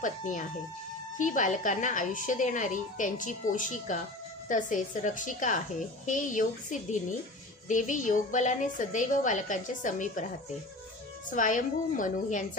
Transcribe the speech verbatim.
पत्नी आहे. ही बालकांना आयुष्य देणारी त्यांची पोषिका तसेच रक्षिका आहे. हे योग सिद्धीनी देवी योगबलाने सदैव बालकांच्या समीप राहते. स्वयंभू मनु यांचा